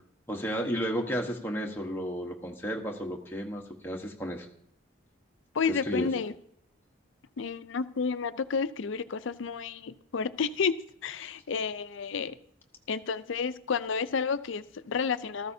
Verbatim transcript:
O sea, ¿y luego qué haces con eso? ¿Lo, lo conservas o lo quemas o qué haces con eso que Pues escribes? depende. Eh, no sé, me ha tocado escribir cosas muy fuertes. Eh, entonces, cuando es algo que es relacionado